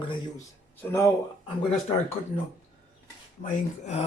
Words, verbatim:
I'm gonna use. So now I'm gonna start cutting up my uh,